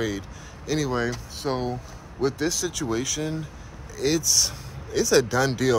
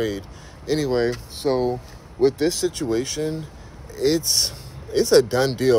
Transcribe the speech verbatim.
Anyway, so with this situation, it's it's a done deal.